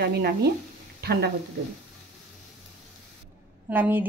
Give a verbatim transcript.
আমি নামিয়ে ঠান্ডা হতে দেব। নামিয়ে